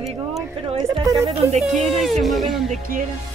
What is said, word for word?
Digo, pero esta cabe donde quiera y se mueve donde quiera.